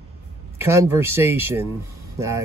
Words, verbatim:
conversation. Uh,